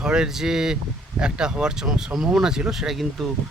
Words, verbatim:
ঝড়ের যে একটা হওয়ার সম্ভাবনা ছিল সেটা কিন্তু